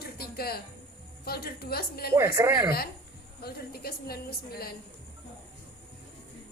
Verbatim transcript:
folder tiga, folder dua sembilan puluh sembilan, folder tiga sembilan puluh sembilan.